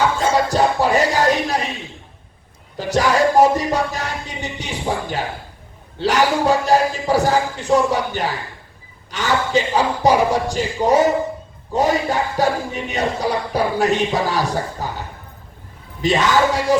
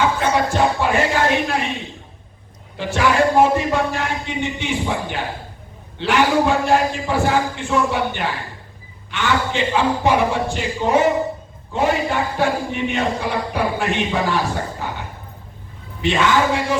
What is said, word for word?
आपका बच्चा पढ़ेगा ही नहीं तो चाहे मोदी बन जाए कि नीतीश बन जाए, लालू बन जाए कि प्रशांत किशोर बन जाए, आपके अनपढ़ बच्चे को कोई डॉक्टर, इंजीनियर, कलेक्टर नहीं बना सकता है। बिहार में जो